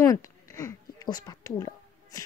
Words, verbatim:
O spatula.